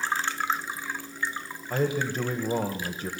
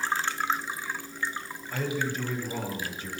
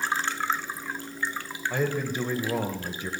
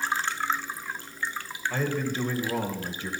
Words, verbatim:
I have been doing wrong, my dear